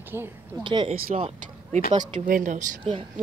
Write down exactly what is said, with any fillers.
Can't. We can't. It's locked. We busted the windows. Yeah.